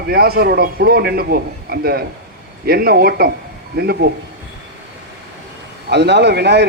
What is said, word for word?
வியாசரோட flow நின்று போகும், அந்த எண்ணெய் ஓட்டம் நின்று போகும். அதனால விநாயகர்